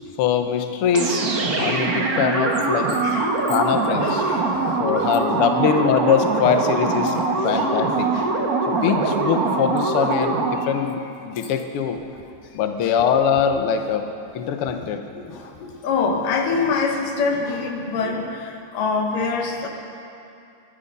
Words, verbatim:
For mysteries, I'm a big fan of like Anna Frank. So her Dublin Murders Quiet series is fantastic. So each book focuses on a different detective, but they all are like uh, interconnected. Oh, I think my sister read one of where